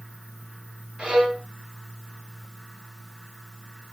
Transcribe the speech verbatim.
(no speech)